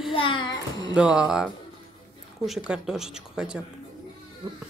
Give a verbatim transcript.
Да. Да. Кушай картошечку хотя бы.